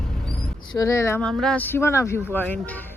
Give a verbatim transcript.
চলে এলাম আমরা সীমানা ভিউ পয়েন্ট।